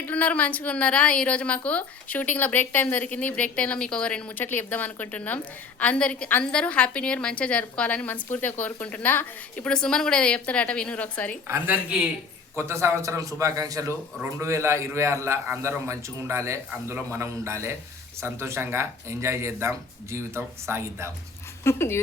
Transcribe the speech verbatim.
ఎట్లున్నారు మంచిగా ఉన్నారా? ఈరోజు మాకు షూటింగ్లో బ్రేక్ టైం దొరికింది. బ్రేక్ టైంలో మీకు ఒక రెండు ముచ్చట్లు చెప్దాం అనుకుంటున్నాం. అందరికి అందరూ హ్యాపీ న్యూ ఇయర్ మంచిగా జరుపుకోవాలని మనస్ఫూర్తిగా కోరుకుంటున్నా. ఇప్పుడు సుమన్ కూడా ఏదో చెప్తాడట, వినూరు ఒకసారి. అందరికీ కొత్త సంవత్సరం శుభాకాంక్షలు. రెండు వేల ఇరవై ఆరులో అందరూ మంచిగా ఉండాలి, అందులో మనం ఉండాలి, సంతోషంగా ఎంజాయ్ చేద్దాం, జీవితం సాగిద్దాం.